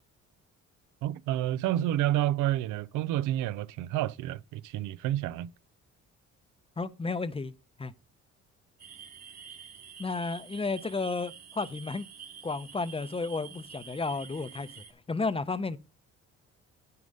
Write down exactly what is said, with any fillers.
好，呃，上次有聊到关于你的工作经验，我挺好奇的，可以请你分享。好，没有问题。哎，那因为这个话题蛮广泛的，所以我也不晓得要如何开始，有没有哪方面